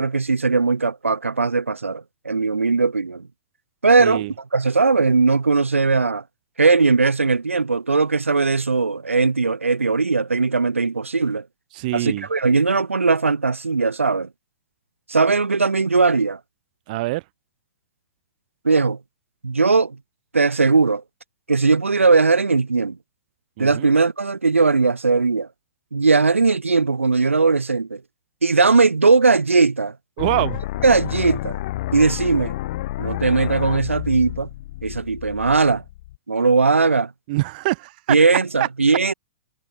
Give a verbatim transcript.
creo que sí sería muy capa capaz de pasar, en mi humilde opinión. Pero sí. nunca se sabe, no que uno se vea genio en vez en el tiempo. Todo lo que sabe de eso es, en teo es teoría, técnicamente imposible. Sí. Así que bueno, yéndonos por la fantasía, ¿sabes? ¿Sabes lo que también yo haría? A ver. Viejo, yo te aseguro que si yo pudiera viajar en el tiempo, de uh-huh. las primeras cosas que yo haría sería viajar en el tiempo cuando yo era adolescente y dame dos galletas, wow. dos galletas y decirme, no te metas con esa tipa, esa tipa es mala, no lo hagas, piensa, piensa,